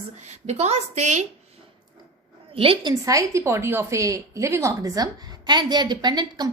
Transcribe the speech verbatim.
because they live inside the body of a living organism and they are dependent completely